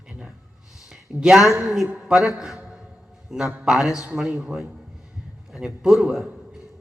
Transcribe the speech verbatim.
એના જ્ઞાનની પરખ ના પારસમણી હોય અને પૂર્વ